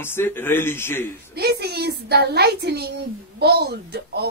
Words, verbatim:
religieuse. This is the lightning bolt of